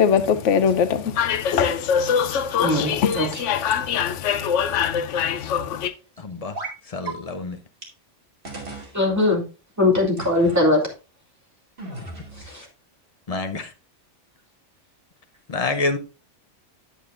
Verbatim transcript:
ఇవతో పేరు ఉండటం one hundred percent sir. So so first mm. reason is I can't be unfair to all my other clients for putting అబ్బా సల్ల ఉంది mhm ఉంటది call తర్వాత నాగ నాగెన్